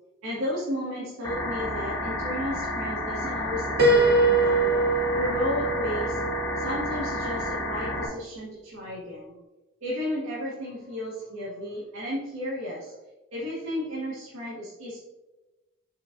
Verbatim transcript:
And those moments taught me that internal strength doesn't always appear in loud, heroic ways. Sometimes it's just a quiet decision to try again. Even when everything feels heavy, and I'm curious if you think inner strength is, is